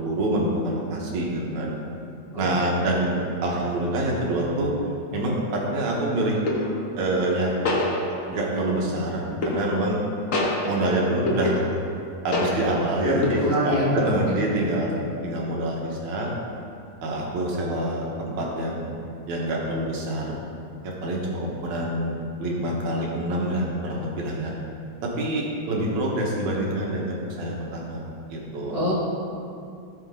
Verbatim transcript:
Guru menemukan lokasi gitu kan. Nah dan alhamdulillah yang kedua tuh memang tempatnya aku milih, eee, yang nggak terlalu besar karena memang modalnya tuh udah habis di awal ya jadi Oh, iya betul. jadi tinggal tinggal modal sisa, eee, aku sewa tempat yang yang nggak terlalu besar, ya paling cuma ukuran lima kali enam lah kurang lebih lah ya. Tapi lebih progres dibandingkan dengan usaha yang pertama gitu. Oh.